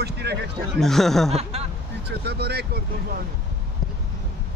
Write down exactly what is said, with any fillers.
Știre că știe. Zice, să vă record, domnul.